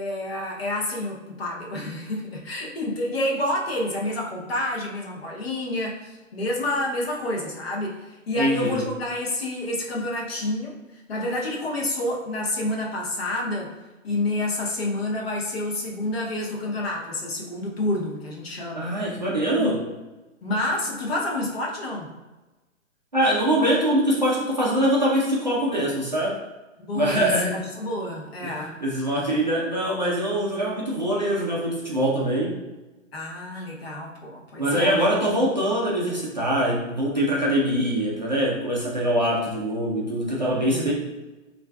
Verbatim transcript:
É, é assim no padre. E é igual a tênis, é a mesma contagem, mesma bolinha, mesma, mesma coisa, sabe? E aí eu vou Entendi. jogar esse, esse campeonatinho. Na verdade, ele começou na semana passada e nessa semana vai ser a segunda vez do campeonato, vai ser o segundo turno, que a gente chama. Ai, que maneiro. Mas, tu faz algum esporte, não? Ah, no momento, o único esporte que eu tô fazendo é levantamento de copo mesmo, sabe? Boa, esse Mas... esporte é boa. É. Esses esportes ainda... Não, mas eu jogava muito vôlei, eu jogava muito futebol também. Ah, legal, pô. Mas Pois aí é. agora eu tô voltando a me exercitar, voltei pra academia, pra, né, começar a pegar o hábito de novo e tudo, que eu tava bem sedent...